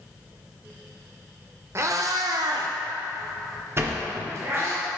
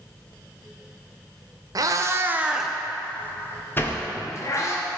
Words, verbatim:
(no speech)